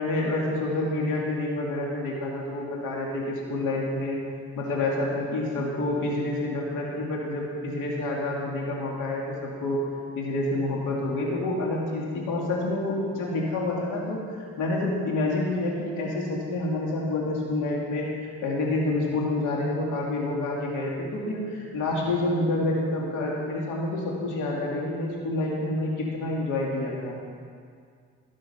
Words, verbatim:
मैंने वैसे social media पे रील वगैरह में देखा था, तो वो बता रहे थे कि स्कूल लाइफ में मतलब ऐसा था कि सबको बिजली से नफरत थी, बट जब बिजली से आज़ाद होने का मौका आया तो सबको बिजली से मोहब्बत हो गई। तो वो अलग चीज़ थी, और सच में वो जब लिखा हुआ था ना, तो मैंने जब इमेजिन किया कि ऐसे सच में हमारे साथ हुआ था स्कूल लाइफ में। पहले दिन जब स्कूल में जा रहे थे तो काफ़ी लोग आगे गए थे, तो फिर लास्ट डे जब निकल रहे थे तब का मेरे सामने तो सब कुछ याद आ गया कि भाई स्कूल लाइफ में हमने कितना एंजॉय किया था।